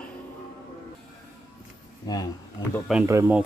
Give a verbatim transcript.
Nah, untuk pen remover